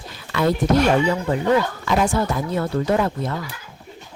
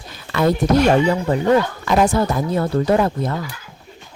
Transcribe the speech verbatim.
아이들이 연령별로 알아서 나뉘어 놀더라고요.